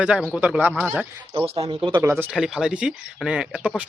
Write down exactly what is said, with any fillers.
যায় এবং কবুতরগুলো মারা যায়। এই অবস্থায় আমি কবুতরগুলো জাস্ট খালি ফালাই দিছি, মানে এত কষ্ট